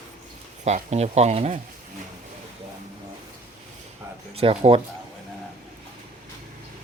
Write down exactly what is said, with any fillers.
ฝากมันจะพองนะเสียโคตร